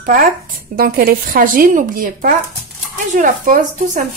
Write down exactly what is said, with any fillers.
pâte, donc elle est fragile, n'oubliez pas. Et je la pose tout simplement